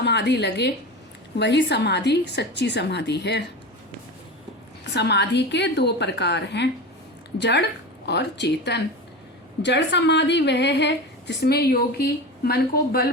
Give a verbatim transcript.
समाधि लगे वही समाधि सच्ची समाधि है। समाधि के दो प्रकार हैं, जड़ और चेतन। जड़ समाधि वह है जिसमें योगी मन को बल